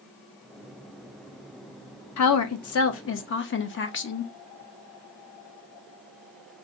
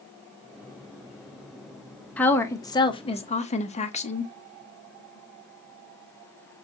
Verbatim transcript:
Power itself is often a faction.